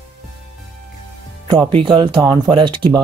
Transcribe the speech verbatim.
tropical thorn forest की बात